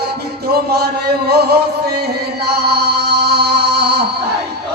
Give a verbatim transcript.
তোমার ও সেনা